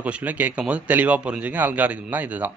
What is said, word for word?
கொஸ்டினில் கேட்கும் போது தெளிவாக புரிஞ்சுங்க. அல்காரிதம்னா இதுதான்.